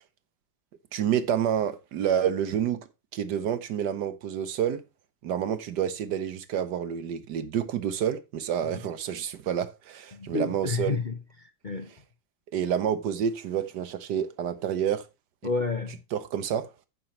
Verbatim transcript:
Tu mets ta main, la- le genou qui est devant, tu mets la main opposée au sol. Normalement, tu dois essayer d'aller jusqu'à avoir le- les, les deux coudes au sol, mais ça, pour ça, je suis pas là. Je mets la main au sol Euh, et la main opposée, tu vois, tu viens chercher à l'intérieur et Ouais, tu tords comme ça.